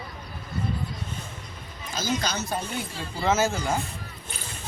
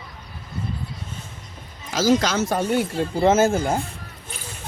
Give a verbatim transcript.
अजून काम चालू आहे इकडे, पुरा नाही झाला.